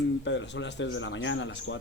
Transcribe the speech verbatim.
pero son las tres de la mañana, las cuatro.